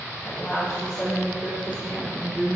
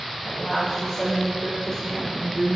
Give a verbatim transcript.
Wow, she's so many fruits, isn't it? Mhm.